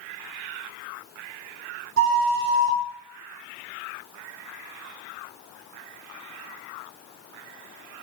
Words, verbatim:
(no speech)